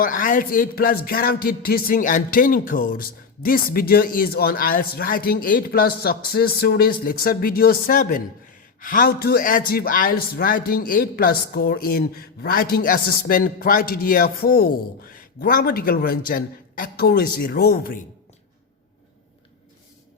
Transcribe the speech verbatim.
For I E L T S eight plus guaranteed teaching and training course, this video is on I E L T S Writing eight plus Success Stories Lecture Video seven. How to achieve I E L T S Writing eight plus score in Writing Assessment Criteria four, Grammatical Range and Accuracy Rubric.